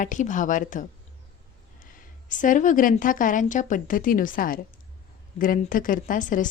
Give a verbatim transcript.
मराठी भावार्थ. सर्व ग्रंथकारांच्या पद्धतीनुसार ग्रंथकर्ता सरस्वती